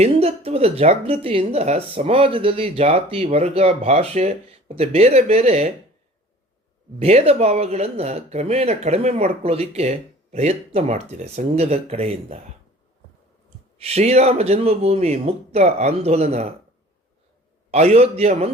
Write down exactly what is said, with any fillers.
ಹಿಂದುತ್ವದ ಜಾಗೃತಿಯಿಂದ ಸಮಾಜದಲ್ಲಿ ಜಾತಿ, ವರ್ಗ, ಭಾಷೆ ಮತ್ತು ಬೇರೆ ಬೇರೆ ಭೇದ ಭಾವಗಳನ್ನು ಕ್ರಮೇಣ ಕಡಿಮೆ ಮಾಡ್ಕೊಳ್ಳೋದಕ್ಕೆ ಪ್ರಯತ್ನ ಮಾಡ್ತಿದೆ ಸಂಘದ ಕಡೆಯಿಂದ. ಶ್ರೀರಾಮ ಜನ್ಮಭೂಮಿ ಮುಕ್ತ ಆಂದೋಲನ, ಅಯೋಧ್ಯ